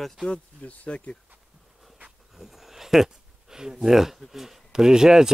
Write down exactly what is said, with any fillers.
растет без всяких... Нет, приезжайте.